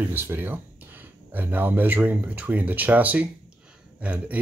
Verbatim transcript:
previous video, and now measuring between the chassis and